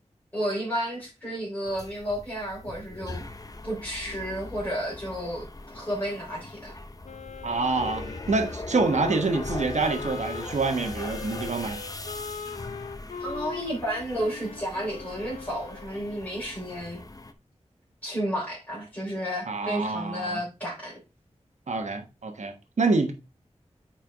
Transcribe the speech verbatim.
我一般吃一个面包片儿，或者是就不吃，或者就喝杯拿铁。啊，那这种拿铁是你自己在家里做的，还是去外面，比如说什么地方买？啊，一般都是家里做的，因为早上你没时间去买啊，就是非常啊的赶。，OK OK，那你